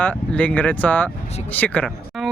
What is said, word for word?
लिंगरेचा शिखर.